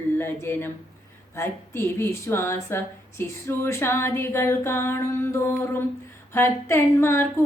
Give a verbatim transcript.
ഉള്ള ജനം ഭക്തി വിശ്വാസ ശുശ്രൂഷാദികൾ കാണും തോറും ഭക്തന്മാർക്കു